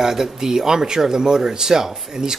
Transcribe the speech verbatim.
Uh, the, the armature of the motor itself, and these